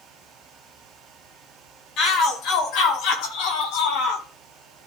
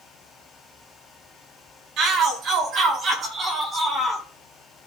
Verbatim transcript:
Ow, ow, ow, ow, ow, ow.